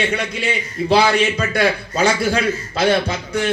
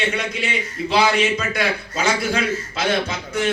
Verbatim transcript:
கிழக்கிலே இவ்வாறு ஏற்பட்ட வழக்குகள் பத்து